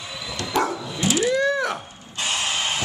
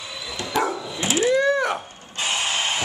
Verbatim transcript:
Yeah!